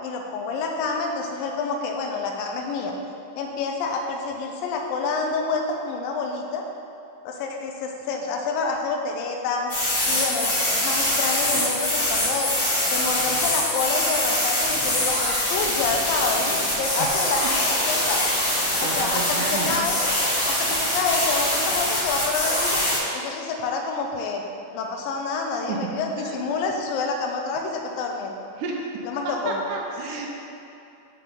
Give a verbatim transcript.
y lo pongo en la cama, entonces él como que, bueno, la cama es mía. Empieza a perseguirse la cola dando vueltas como una bolita, o sea, y se, se hace, va- hace volteretas, y bueno, las cosas más extrañas del mundo tratando de, de morderse la cola y de levantarse y que lo que tuya, ¿sabes? Que hace la hace la- o sea, hasta que se cae, hasta que se cae, se va a poner la se va a parar ahí, entonces se para como que no ha pasado nada, nadie me vio, disimula, se sube a la cama otra vez y se acuesta a dormir. Lo más loco.